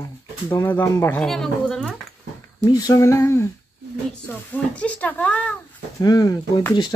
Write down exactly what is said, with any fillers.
दमे दाम बढ़ा मीसो में ना पैंतीस टाका हम्म पैंतीस